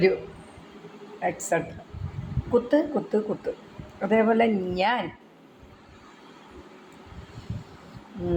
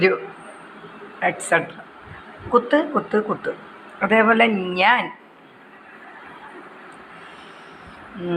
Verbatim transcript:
Etcetera. കുത്ത് കുത്ത് കുത്ത്. അതേപോലെ ഞാൻ